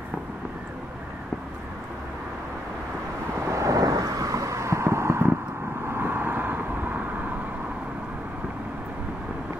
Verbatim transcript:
(no speech)